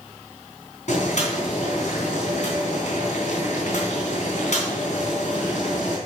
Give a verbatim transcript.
(no speech)